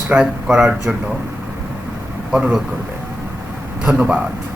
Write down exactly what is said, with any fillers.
Subscribe করার জন্য অনুরোধ করবেন। ধন্যবাদ।